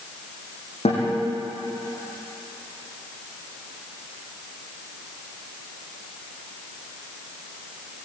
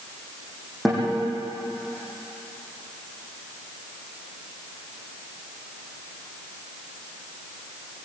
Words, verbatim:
(no speech)